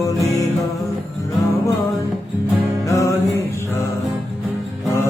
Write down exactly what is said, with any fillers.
Haraman